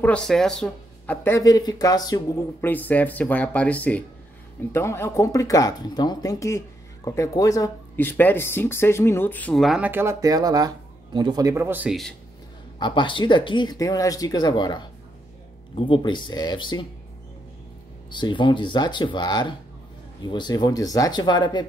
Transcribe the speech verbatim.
processo até verificar se o Google Play Service vai aparecer. Então é complicado. Então tem que, qualquer coisa, espere cinco, seis minutos lá naquela tela lá, onde eu falei para vocês. A partir daqui tem as dicas agora. Google Play Service. Vocês vão desativar. E vocês vão desativar a app.